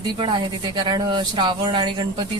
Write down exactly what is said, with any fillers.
गर्दी पण आहे तिथे, कारण श्रावण आणि गणपती